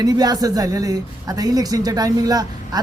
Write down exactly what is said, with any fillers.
त्यांनी बी असंच झालेलं आहे. आता इलेक्शनच्या टायमिंगला